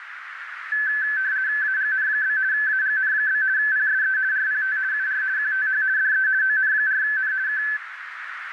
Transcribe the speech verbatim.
(no speech)